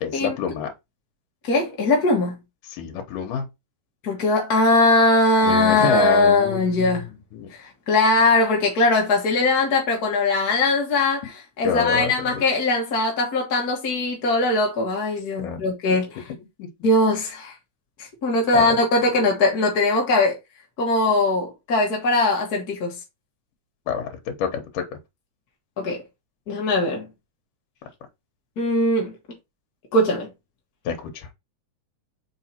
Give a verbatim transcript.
Es la Y, pluma. ¿qué? ¿Es la pluma? Sí, la pluma. Porque, ah, ya. Claro, porque claro, es fácil de levantar, pero cuando la van a lanzar, esa vaina más Claro. que lanzada está flotando así, todo lo loco. Ay, Dios, pero que, Dios, uno se está dando cuenta que no, te- no tenemos cabe como cabeza para acertijos. Va, va, te toca, te toca. Ok, déjame ver. Va, va, Mm, escúchame. te escucho.